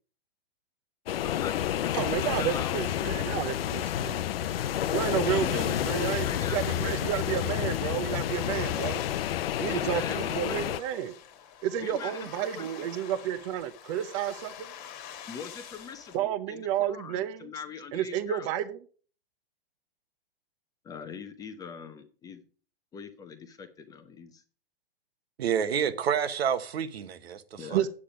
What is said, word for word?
You ain't no real dude, man. You, ain't, you, gotta be, you gotta be a man, bro. You gotta be a man, bro. You ain't talking for a man. It's in your own Bible, and you up there trying to criticize something. Was it permissible? Call me all these names, and it's in your Bible. Uh, he's he's um he's what do you call it? Defected now. He's yeah, he a crash out freaky nigga. That's the yeah. fuck.